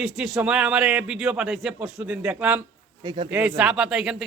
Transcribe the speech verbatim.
বৃষ্টির সময় আমার ভিডিও পাঠাইছে পরশুদিন দেখলাম এই চা পাতা এখান থেকে